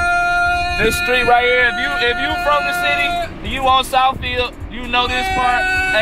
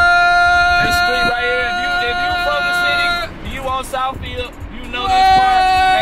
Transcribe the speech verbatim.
This street right here, if you if you from the city, you on Southfield, you know this part.